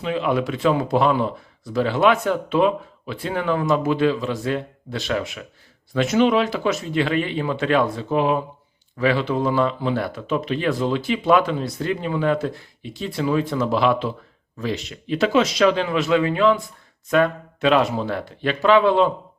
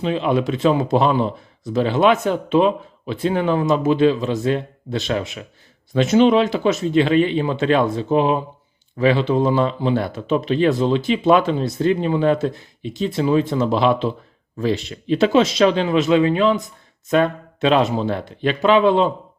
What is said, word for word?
але при цьому погано збереглася, то оцінена вона буде в рази дешевше. Значну роль також відіграє і матеріал, з якого виготовлена монета. Тобто є золоті, платинові, срібні монети, які цінуються набагато вище. І також ще один важливий нюанс – це тираж монети. Як правило,